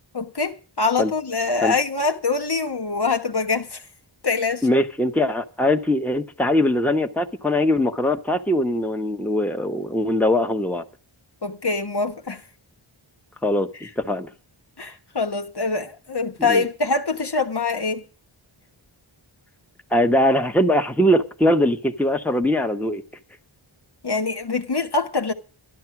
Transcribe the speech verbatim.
اوكي على فانت طول، آه، فانت ايوه تقول لي وهتبقى جاهزه. متقلقش. ماشي. انت انت انت تعالي باللازانيا بتاعتك وانا هاجي بالمكرونه بتاعتي ون... ون... و- وندوقهم لبعض. اوكي موافقه. خلاص اتفقنا. خلاص تمام. طيب ماشي. تحب تشرب معاه ايه؟ آه، ده انا هسيب هسيب الاختيار ده ليك انت بقى، شربيني على ذوقك. يعني بتميل اكتر